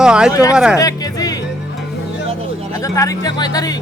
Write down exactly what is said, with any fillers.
আইতো পারে আচ্ছা তারিখটা কয় তারিখ?